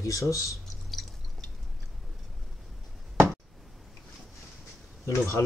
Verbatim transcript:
গুইsos এগুলো ভালো